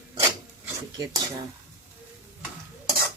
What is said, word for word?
Sikit siya.